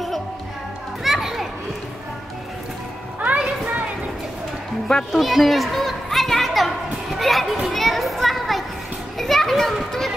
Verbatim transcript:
А, я знаю. Батутные. А рядом, рядом, Ярославой, рядом тут